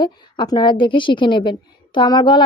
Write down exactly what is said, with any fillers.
আপনারা দেখে শিখে নেবেন। তো আমার গলা